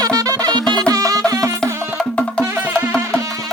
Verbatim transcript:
(no speech)